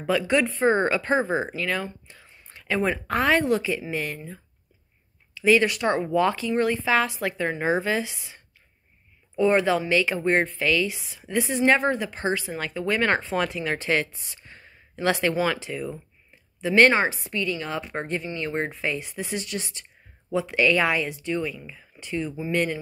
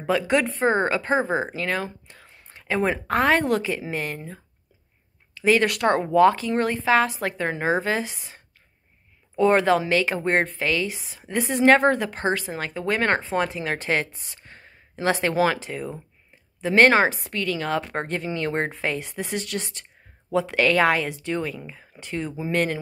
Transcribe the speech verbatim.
but good for a pervert, you know? And when I look at men, they either start walking really fast like they're nervous, or they'll make a weird face. This is never the person. Like, the women aren't flaunting their tits unless they want to. The men aren't speeding up or giving me a weird face. This is just what the A I is doing to men and